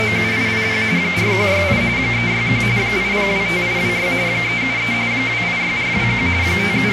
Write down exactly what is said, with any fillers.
Toi, tu ne demandes rien.